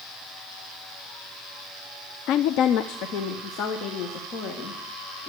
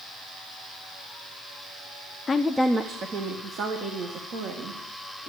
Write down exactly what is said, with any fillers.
Time had done much for him in consolidating his authority.